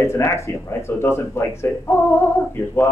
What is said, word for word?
It's an axiom, right? So it doesn't like say, oh, here's why.